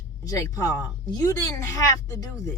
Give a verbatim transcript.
Jake Paul. You didn't have to do this.